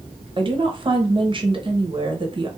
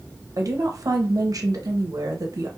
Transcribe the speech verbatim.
I do not find mentioned anywhere that the